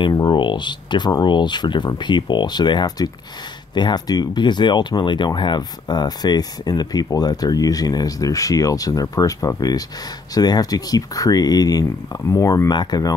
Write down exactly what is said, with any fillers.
same rules, different rules for different people. So they have to, they have to, because they ultimately don't have uh, faith in the people that they're using as their shields and their purse puppies. So they have to keep creating more Machiavellian